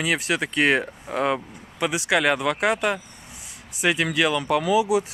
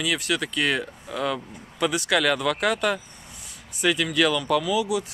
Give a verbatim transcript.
Они все-таки э, подыскали адвоката, с этим делом помогут.